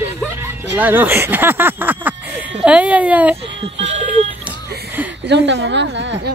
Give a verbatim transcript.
lại luôn ấy ơi ơi chúng ta mà nó là